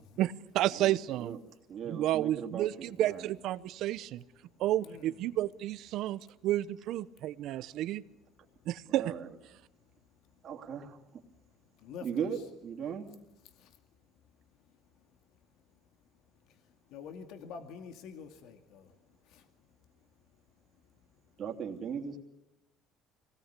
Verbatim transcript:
I say Yeah, something. yeah. You Let's make always, it about let's you. get back to the Right. conversation. Oh, if you wrote these songs, where's the proof? Hating ass nigga. Right. Okay. You good? You done? Yo, what do you think about Beanie Siegel's fate, though? Do I think Beanie is